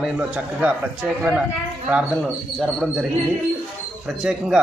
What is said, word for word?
ఆలయంలో చక్కగా ప్రత్యేకమైన ప్రార్థనలు జరపడం జరిగింది. ప్రత్యేకంగా